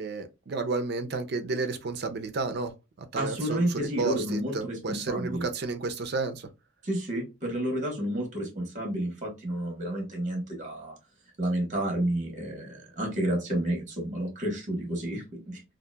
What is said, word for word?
ehm, gradualmente anche delle responsabilità, no, attraverso l'uso Assolutamente dei sì, loro sono molto post-it. Può essere responsabili. un'educazione in questo senso. Sì, sì, per la loro età sono molto responsabili, infatti non ho veramente niente da lamentarmi, ehm, anche grazie a me che insomma l'ho cresciuti così, quindi